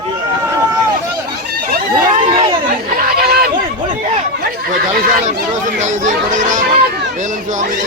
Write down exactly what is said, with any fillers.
தவிசாளர் நிரோசன் கைது செய்யப்படுகிறார். வேலன் சுவாமி